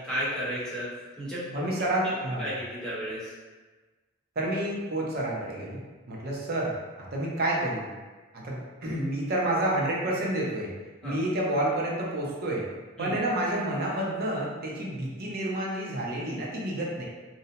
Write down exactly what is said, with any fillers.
काय करायचं? तुमच्या मग मी सरां भूमिका हां. काय होती त्यावेळेस? तर मी कोच सरांकडे गेलो. म्हटलं, "सर, आता मी काय करू? आता मी तर माझा शंभर टक्के देतोय. हां. मी त्या बॉलपर्यंत पोहोचतोय. पण हं. आहे ना माझ्या मनामधनं त्याची भीती निर्माण जी झालेली ना, ती निघत नाही."